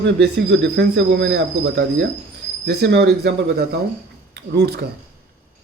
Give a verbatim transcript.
उसमें बेसिक जो डिफरेंस है वो मैंने आपको बता दिया। जैसे मैं और एग्जांपल बताता हूँ रूट्स का।